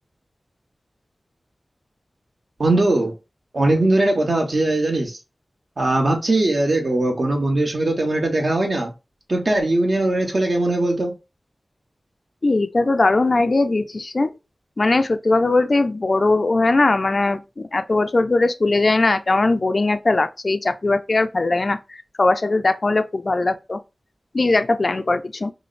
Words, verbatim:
বন্ধু, অনেকদিন ধরে একটা কথা ভাবছি, আহ, জানিস। আহ ভাবছি, আহ, দেখ, ও কোনো বন্ধুদের সঙ্গে তো তেমন একটা দেখা হয় না। তো একটা রিউনিয়ন অর্গানাইজ করলে কেমন হয় বলতো? কি, এটা তো দারুণ আইডিয়া দিয়েছিস রে। মানে সত্যি কথা বলতে বড় হয় না, মানে এত বছর ধরে স্কুলে যাই না, কেমন বোরিং একটা লাগছে, এই চাকরি বাকরি আর ভালো লাগে না। সবার সাথে দেখা হলে খুব ভালো লাগতো। প্লিজ একটা প্ল্যান কর কিছু।